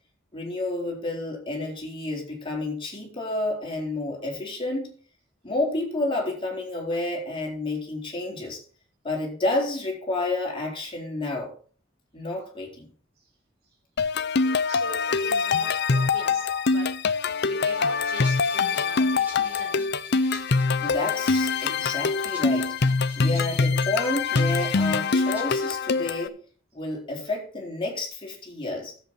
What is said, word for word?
Renewable energy is becoming cheaper and more efficient. More people are becoming aware and making changes, but it does require action now, not waiting. So it is not, yes, but we cannot just uh, reach the That's exactly right. We are at a point where our choices today will affect the next fifty years.